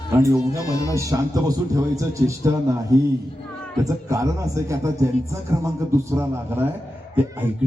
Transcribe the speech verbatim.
आणि एवढ्या महिन्यांना शांत बसून ठेवायचं चेष्टा नाही. त्याचं कारण असं आहे की आता ज्यांचा क्रमांक दुसरा लागलाय ते ऐक